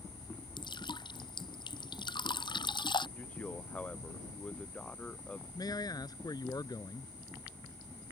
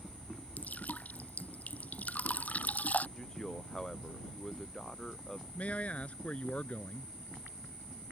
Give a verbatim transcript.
Jujiel, however, was a daughter of... May I ask where you are going?